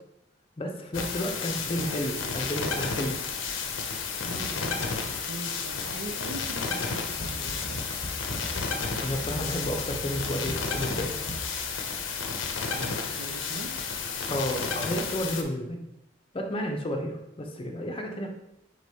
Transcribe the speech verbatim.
بس في نفس الوقت كان فيلم حلو، كان فيلم حلو. أنا بصراحة بحب أكتر فيلم كويس بالذات. اه هي الصور دي بالنسبة لي. باتمان سوبر هيرو بس كده، أي حاجة تانية